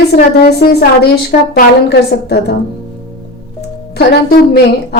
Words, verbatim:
श्रद्धा से इस आदेश का पालन कर सकता था, परंतु मैं